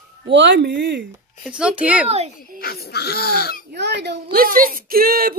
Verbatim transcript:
Why me? It's not him. You're the one. Let's just skip.